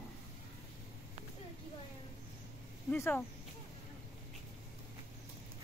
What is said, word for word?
দিছ